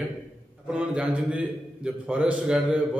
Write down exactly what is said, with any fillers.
आपण माने जानछिन जे forest guard रे